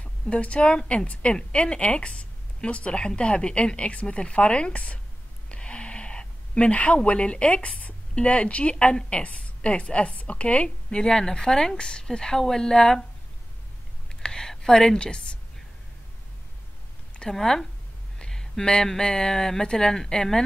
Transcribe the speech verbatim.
The term ends in nx، مصطلح انتهى ب nx مثل pharynx. بنحول ال x ل gns اس اس اوكي، اللي عندنا pharynx بتتحول ل pharynges. تمام. مثلا